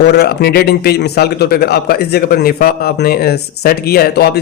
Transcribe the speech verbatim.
और अपने डेटिंग पे मिसाल के तौर पे अगर आपका इस जगह पर निफा आपने सेट किया है तो आप